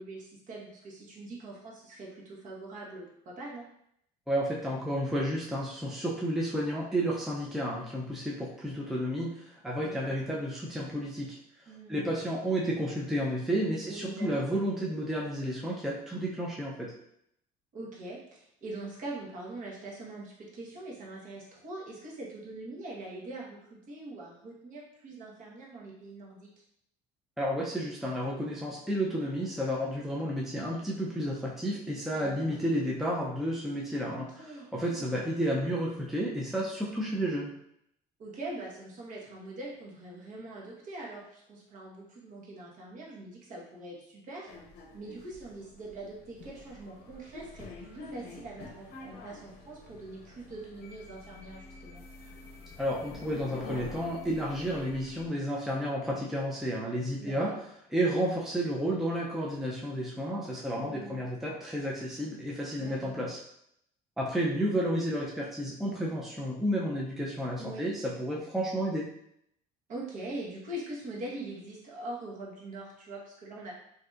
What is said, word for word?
le système? Parce que si tu me dis qu'en France, il serait plutôt favorable, pourquoi pas, non? Ouais, en fait, tu as encore une fois juste, hein, ce sont surtout les soignants et leurs syndicats hein, qui ont poussé pour plus d'autonomie, avec un véritable soutien politique. Les Hmm, patients ont été consultés en effet, mais c'est surtout la évidemment. volonté de moderniser les soins qui a tout déclenché en fait. OK. Et dans ce cas, bon, pardon, là, je t'assomme un petit peu de questions, mais ça m'intéresse trop. Est-ce que cette autonomie, elle a aidé à recruter ou à retenir plus d'infirmières dans les pays nordiques? Alors ouais, c'est juste, hein, la reconnaissance et l'autonomie, ça va rendu vraiment le métier un petit peu plus attractif et ça a limité les départs de ce métier-là, hein. OK. En fait, ça va aider à mieux recruter et ça, surtout chez les jeunes. OK, bah, ça me semble être un modèle qu'on devrait vraiment adopter alors, puisqu'on se plaint beaucoup de manquer d'infirmières, je me dis que ça pourrait être super. Mais du coup, si on décidait de l'adopter, quel changement concret serait le plus facile à mettre en, en place en France pour donner plus d'autonomie aux infirmières, justement? Alors, on pourrait dans un premier temps élargir les missions des infirmières en pratique avancée, hein, les I P A, Ouais. et renforcer le rôle dans la coordination des soins. Ça serait vraiment des Hmm. premières étapes très accessibles et faciles à mettre en D'accord. place. Après, mieux valoriser leur expertise en prévention ou même en éducation à la santé, Oui. ça pourrait franchement aider. OK, et du coup, est-ce que ce modèle, il existe hors Europe du Nord, tu vois? Parce que là, on a